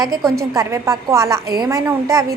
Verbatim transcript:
అలాగే కొంచెం కరివేపాకు అలా ఏమైనా ఉంటే అవి